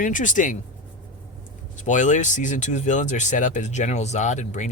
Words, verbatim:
Interesting. Spoilers, Season two's villains are set up as General Zod and Brainiac.